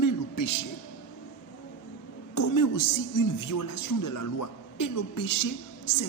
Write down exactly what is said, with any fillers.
le péché, commet aussi une violation de la loi. Et le péché, c'est